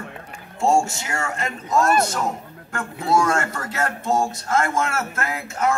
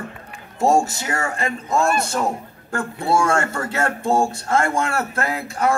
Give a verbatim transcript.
folks here, and also, before I forget, folks, I want to thank our